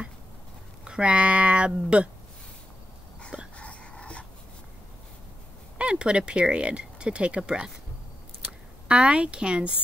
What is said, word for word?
crab. And put a period to take a breath. I can